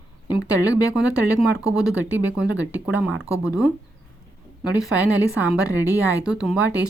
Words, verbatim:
ನಿಮ್ಗೆ ತೆಳ್ಳಗೆ ಬೇಕು ಅಂದರೆ ತೆಳ್ಳಗೆ ಮಾಡ್ಕೋಬೋದು, ಗಟ್ಟಿ ಬೇಕು ಅಂದರೆ ಗಟ್ಟಿ ಕೂಡ ಮಾಡ್ಕೋಬೋದು. ನೋಡಿ ಫೈನಲಿ ಸಾಂಬಾರು ರೆಡಿ ಆಯಿತು. ತುಂಬ ಟೇಸ್ಟ್